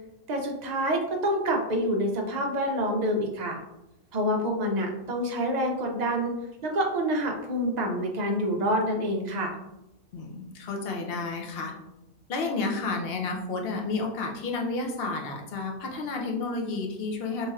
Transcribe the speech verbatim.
แต่สุดท้ายก็ต้องกลับไปอยู่ในสภาพแวดล้อมเดิมอีกค่ะเพราะว่าพวกมันนะต้องใช้แรงกดดันแล้วก็อุณหภูมิต่ำในการอยู่รอดนั่นเองค่ะ อืมเข้าใจได้ค่ะแล้วอย่างเงี้ยค่ะในอนาคตอะมีโอกาสที่นักวิทยาศาสตร์อะจะพัฒนาเทคโนโลยีที่ช่วยให้